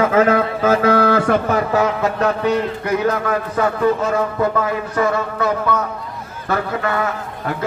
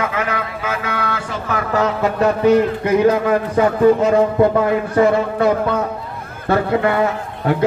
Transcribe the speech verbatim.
Anak-anak Sparta kendati kehilangan satu orang pemain, seorang Nova terkena